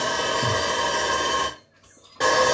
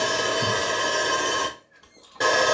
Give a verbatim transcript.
(no speech)